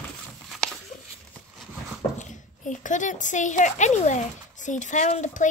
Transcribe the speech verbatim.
He couldn't see her anywhere, so he'd found a place